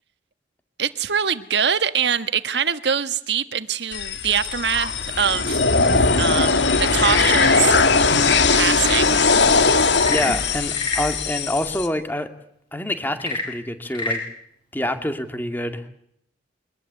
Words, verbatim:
It's really good, and it kind of goes deep into the aftermath of um, Natasha's passing. Yeah, and uh, and also like I I think the casting is pretty good too. Like the actors are pretty good.